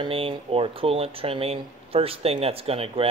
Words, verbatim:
trimming or coolant trimming, first thing that's going to grab